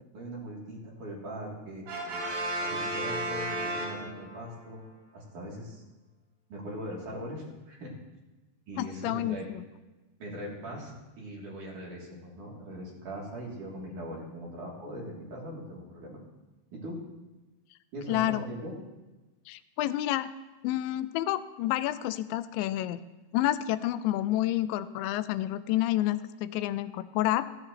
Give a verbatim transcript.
doy unas vueltitas por el parque, salgo temprano, disfruto un rato en el pasto, hasta a veces me cuelgo de los árboles y eso Está me trae, buenísimo. me trae paz y luego ya regreso, pues, ¿no? Regreso a casa y sigo con mis labores. Como trabajo desde mi casa, no tengo problema. ¿Y tú? ¿Tienes algún Claro. pasatiempo? Pues mira, mm, tengo varias cositas que unas que ya tengo como muy incorporadas a mi rutina y unas que estoy queriendo incorporar.